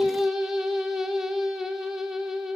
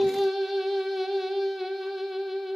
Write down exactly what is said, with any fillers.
(no speech)